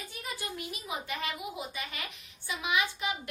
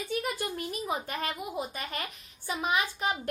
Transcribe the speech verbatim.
जी का जो मीनिंग होता है वो होता है समाज का